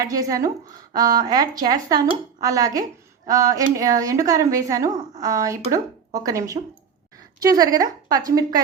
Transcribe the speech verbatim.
Add చేశాను, add చేస్తాను. అలాగే ఎండుకారం వేశాను. ఇప్పుడు ఒక్క నిమిషం చూసారు కదా, పచ్చిమిరపకాయ